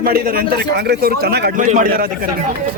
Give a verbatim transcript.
ಮಾಡಿದ್ದಾರೆ ಅಂತಾರೆ ಕಾಂಗ್ರೆಸ್ ಅವರು ಚೆನ್ನಾಗಿ ಅಡ್ವೈಸ್ ಮಾಡಿದ್ದಾರೆ ಅಧಿಕಾರಿಗಳು.